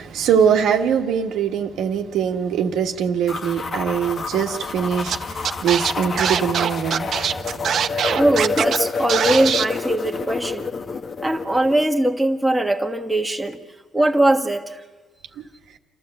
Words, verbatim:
So, have you been reading anything interesting lately? I just finished this incredible novel. Oh, that's always my favorite question. I'm always looking for a recommendation. What was it?